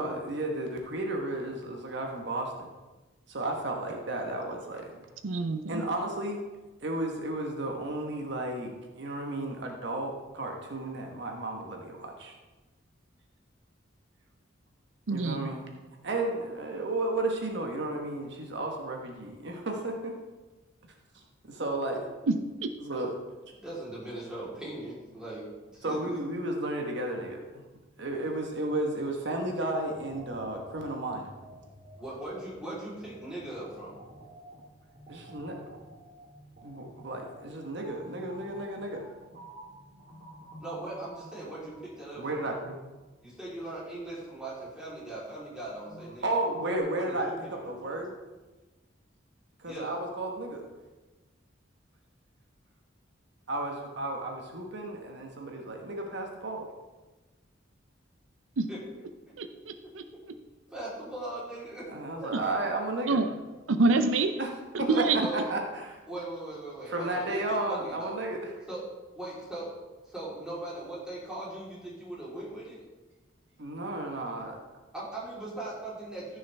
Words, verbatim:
Uh, yeah, the, the creator is, is a guy from Boston. So I felt like that. That was like, mm-hmm. and honestly, it was it was the only like, you know what I mean, adult cartoon that my mom would let me watch. You mm-hmm. know what I mean? And uh, what, what does she know? You know what I mean? She's also a refugee. You know what I'm saying? So like, so it doesn't diminish her opinion. Like, so we we was learning together together. It, it was it was it was Family Guy and uh, Criminal Mind. What where'd you where'd you pick nigga up from? It's just like it's just nigga nigga nigga nigga nigga. No, where, I'm just saying where'd you pick that up? Where did I? You said you learned English from watching Family Guy. Family Guy don't say nigga. Oh, where where did I pick up the word? Cause yeah. I was called nigga. I was I, I was hooping and then somebody was like, nigga, pass the ball. Pass the ball, nigga. And I was like, alright, I'm a nigga. Oh, oh that's me? wait, wait, wait, wait, wait. From that day on, I'm a nigga. So wait, so so no matter what they called you, you think you would have went with it? No, no, no. I, I mean, besides something that you